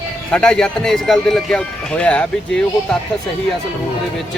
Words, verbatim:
ਸਾਡਾ ਯਤਨ ਇਸ ਗੱਲ ਦੇ ਲੱਗਿਆ ਹੋਇਆ ਹੈ ਵੀ ਜੇ ਉਹ ਤੱਥ ਸਹੀ ਅਸਲ ਰੂਪ ਦੇ ਵਿੱਚ